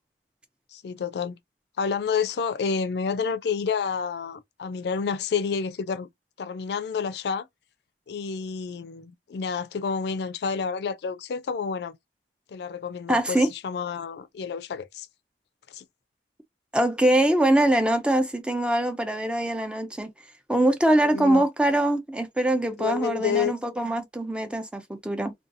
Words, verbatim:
Sí, total. Hablando de eso, eh, me voy a tener que ir a, a mirar una serie que estoy ter- terminándola ya. Y, y nada, estoy como muy enganchada y la verdad que la traducción está muy buena. Te la recomiendo Ah, después, se sí. llama Yellow Jackets. Sí. Ok, buena la nota, así tengo algo para ver hoy a la noche. Un gusto hablar con Obvio. vos, Caro. Espero que puedas ordenar un Igualmente, poco más tus metas a futuro.